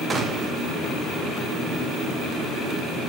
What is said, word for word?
(no speech)